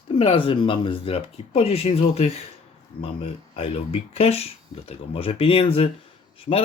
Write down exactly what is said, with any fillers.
Tym razem mamy zdrabki po dziesięć złotych. Mamy I Love Big Cash, do tego może pieniędzy.